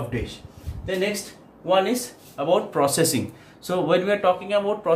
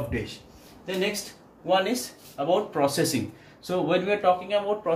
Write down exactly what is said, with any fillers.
of dish. The next one is about processing. So when we are talking about processing,